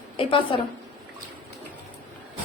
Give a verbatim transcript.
এই পাঁচারা